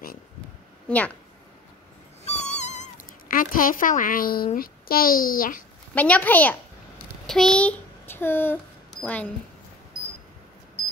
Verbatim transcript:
mình nhỏ à thế phải anh đây bạn nhấp hay ạ three two one